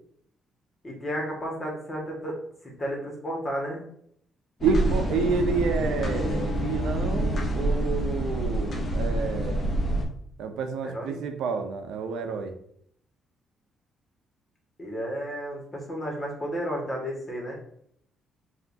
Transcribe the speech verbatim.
E tem a capacidade de se teletransportar, né? E, e ele é vilão ou é, é o personagem herói? Principal, né? É o herói? Ele é um dos personagens mais poderosos da D C, né?